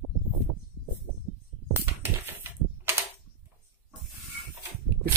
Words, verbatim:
(no speech)